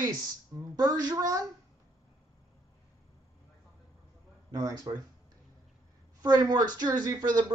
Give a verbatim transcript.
Patrice Bergeron. No thanks, buddy. Freddie Morks jersey for the